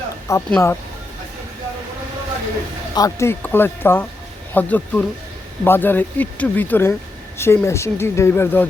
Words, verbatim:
আপনার আটি কলেজটা হজরতপুর বাজারে একটু ভিতরে সেই মেশিনটি ডেলিভারি দেওয়া